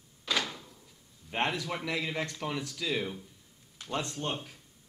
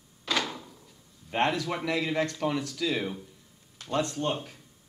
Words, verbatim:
That is what negative exponents do. Let's look.